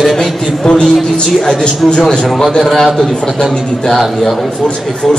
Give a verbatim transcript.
elementi politici ad esclusione, se non vado errato, di Fratelli d'Italia o forse, forse